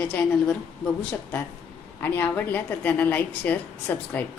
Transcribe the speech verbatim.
चॅनलवर बघू शकतात आणि आवडल्या तर त्यांना लाईक शेअर सबस्क्राईब